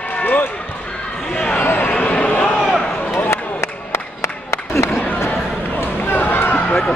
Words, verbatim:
Lekker.